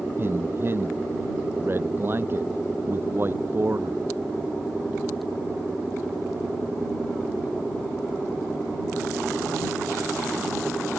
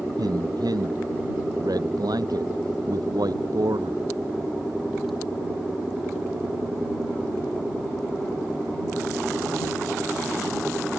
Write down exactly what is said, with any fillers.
Pin, pin, red blanket with white border.